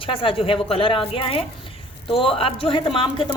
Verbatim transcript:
अच्छा सा जो है वो कलर आ गया है। तो अब जो है तमाम के